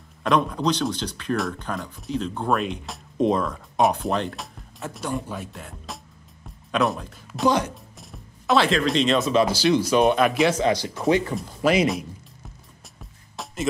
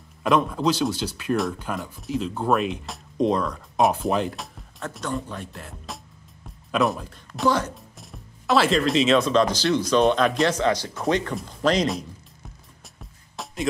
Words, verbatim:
I don't, I wish it was just pure kind of either gray or off-white. I don't like that. I don't like that. But I like everything else about the shoes. So I guess I should quit complaining